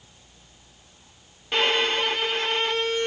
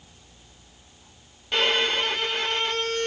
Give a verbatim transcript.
(no speech)